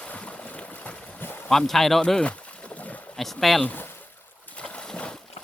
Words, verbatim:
ความใช่เราดื้อไอสเตล